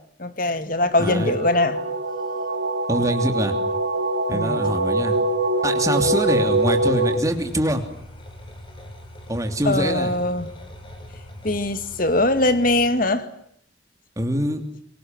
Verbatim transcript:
Ok, cho ta câu à, danh dự coi nào. Câu danh dự à? Để ta hỏi vào nha. Tại sao sữa để ở ngoài trời lại dễ bị chua? Câu này siêu ờ, dễ này. Vì sữa lên men hả? Ừ.